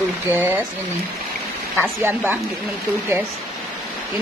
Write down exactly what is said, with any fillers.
Guys, ini kasihan banget mentul guys.